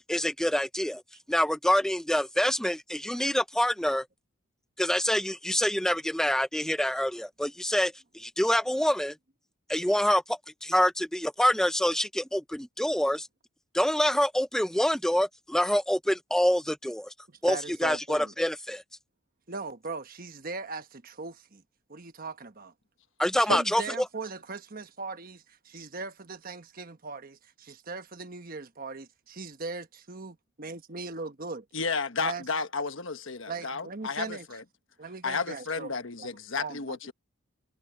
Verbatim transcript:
is a good idea. Now, regarding the investment, if you need a partner, because I say you, you say you never get married. I did hear that earlier. But you said you do have a woman and you want her, her to be your partner so she can open doors. Don't let her open one door. Let her open all the doors. Both of you guys are going to benefit. No, bro. She's there as the trophy. What are you talking about? Are you talking she's about trophy? She's there for the Christmas parties. She's there for the Thanksgiving parties. She's there for the New Year's parties. She's there to make me look good. Yeah, Gal, Gal, I was going to say that. Like, Gal, I have a friend. Let me I have a friend so, that is exactly um, what you